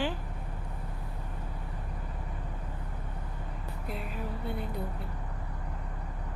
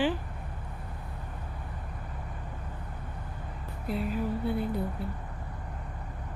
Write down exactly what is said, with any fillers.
แกทำเพื่อนให้ดูกัน